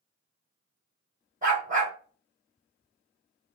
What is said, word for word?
(no speech)